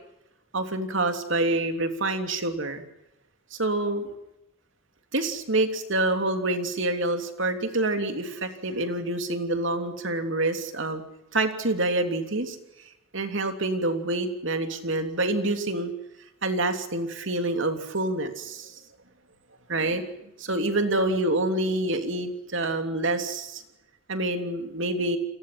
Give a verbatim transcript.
often caused by refined sugar. So, this makes the whole grain cereals particularly effective in reducing the long term risk of type two diabetes and helping the weight management by inducing a lasting feeling of fullness, right? So even though you only eat um, less, I mean, maybe